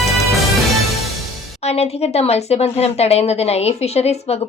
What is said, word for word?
അനധികൃത മത്സ്യബന്ധനം തടയുന്നതിനായി ഫിഷറീസ് വകുപ്പ്